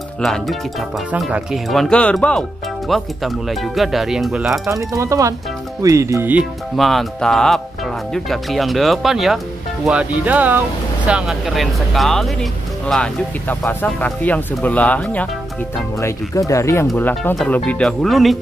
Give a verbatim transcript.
Lanjut kita pasang kaki hewan kerbau. Wow, kita mulai juga dari yang belakang nih teman-teman. Widih, mantap. Lanjut kaki yang depan ya. Wadidaw, sangat keren sekali nih. Lanjut kita pasang kaki yang sebelahnya. Kita mulai juga dari yang belakang terlebih dahulu nih.